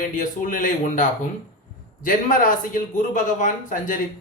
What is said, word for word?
வேண்டிய சூழ்நிலை உண்டாகும். ஜென்ம ராசியில் குரு பகவான் சஞ்சரி